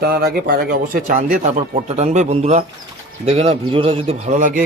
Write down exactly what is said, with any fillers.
টানার আগে পায়রাকে অবশ্যই চান দিয়ে তারপর পটটা টানবে। বন্ধুরা দেখে না, ভিডিওটা যদি ভালো লাগে